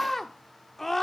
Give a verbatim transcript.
(no speech)